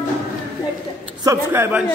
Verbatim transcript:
Subscribe and